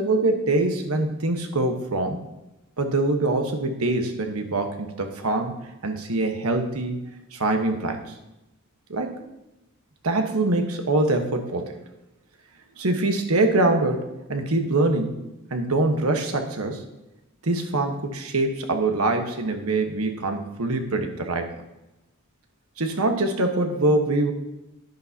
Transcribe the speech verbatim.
There will be days when things go wrong, but there will be also be days when we walk into the farm and see a healthy, thriving plants. Like that will make all the effort worth it. So if we stay grounded and keep learning and don't rush success, this farm could shape our lives in a way we can't fully predict the right now. So it's not just about where we